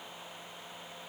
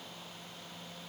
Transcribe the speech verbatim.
(no speech)